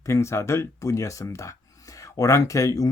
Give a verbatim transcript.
병사들 뿐이었습니다. 오랑캐